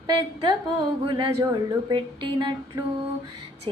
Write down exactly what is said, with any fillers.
పెద్ద పోగుల జోళ్ళు పెట్టినట్లు